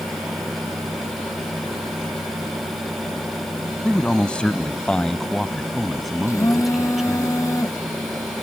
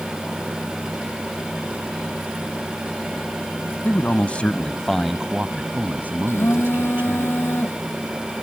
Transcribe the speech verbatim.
We would almost certainly find cooperative elements among the Discount channel.